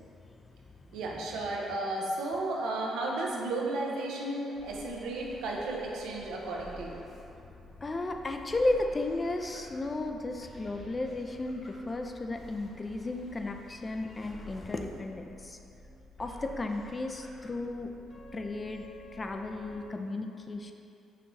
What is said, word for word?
Yeah, sure. Uh, so, uh, how does globalization accelerate cultural exchange according to you? Uh, actually, the thing is, no, this globalization refers to the increasing connection and interdependence of the countries through trade, travel, communication.